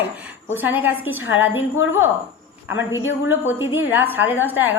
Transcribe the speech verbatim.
ওখানে কাজ কি সারাদিন করবো? আমার ভিডিওগুলো প্রতিদিন রাত সাড়ে দশটা এগারো